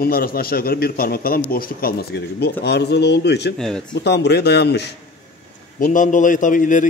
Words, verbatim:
Bunun arasında aşağı yukarı bir parmak falan bir boşluk kalması gerekiyor. Bu arızalı olduğu için evet. Bu tam buraya dayanmış. Bundan dolayı tabii ileri